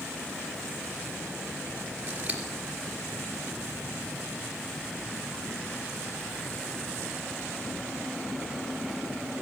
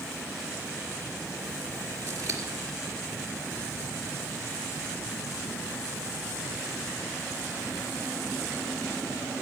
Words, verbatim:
(no speech)